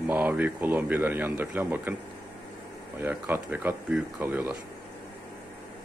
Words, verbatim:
mavi Kolombiyaların yanında falan bakın. Bayağı kat ve kat büyük kalıyorlar.